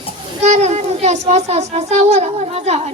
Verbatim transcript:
कारण तुमच्या श्वासा श्वासावर माझा